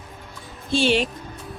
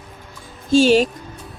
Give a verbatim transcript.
ही एक